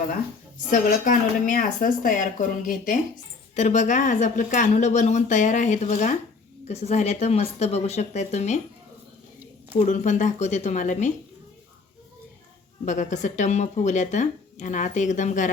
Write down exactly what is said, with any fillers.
बघा सगळं कानुलं मी असंच तयार करून घेते. तर बघा आज आपलं कानुलं बनवून तयार आहेत. बघा कसं झालं तर मस्त बघू शकताय तुम्ही. फोडून पण दाखवते तुम्हाला मी. बघा कसं टम्म फुगल्या तर आणि आता एकदम गरम